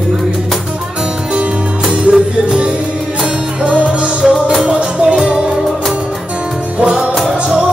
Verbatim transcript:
If you need so much more, why